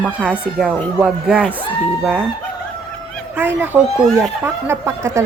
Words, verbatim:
makasigaw, wagas, di ba? Ay nako Kuya Pak, napakatal